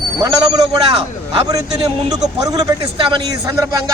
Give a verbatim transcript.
మండలంలో కూడా అభివృద్ధిని ముందుకు పరుగులు పెట్టిస్తామని ఈ సందర్భంగా